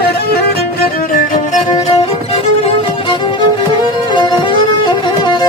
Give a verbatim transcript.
(no speech)